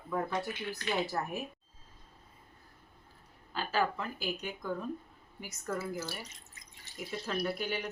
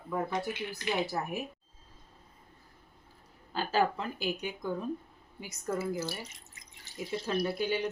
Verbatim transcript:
बर्फाचे क्यूब्स घ्यायचे आहे। आता आपण एक एक करून मिक्स करून घेऊया। इथे थंड केलेलं